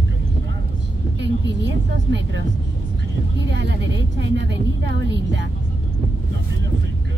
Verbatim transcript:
En quinientos metros, gire a la derecha en Avenida Olinda.